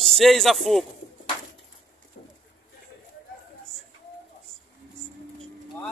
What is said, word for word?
Seis a fogo.